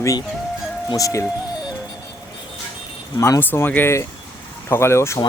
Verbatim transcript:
খুবই মুশকিল। মানুষ তোমাকে ঠকালেও সমাজ